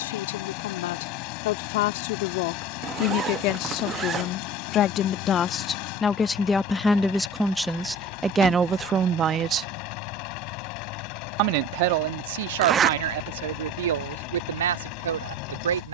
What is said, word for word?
street in the combat, held fast to the rock, leaning against sophism, dragged in the dust, now getting the upper hand of his conscience, again overthrown by it. Dominant pedal in C-sharp minor episode revealed, with the massive coda, the great